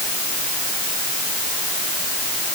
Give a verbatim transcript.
(no speech)